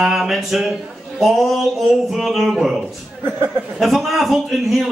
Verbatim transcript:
Mensen all over the world. En vanavond een heel